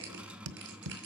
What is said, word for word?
(no speech)